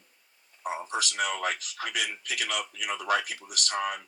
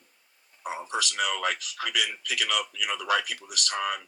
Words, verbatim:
um, personnel. Like we've been picking up, you know, the right people this time.